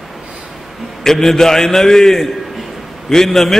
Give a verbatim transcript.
ابن داعی نوی وی نمی